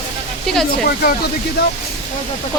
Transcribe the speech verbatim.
ঠিক আছে।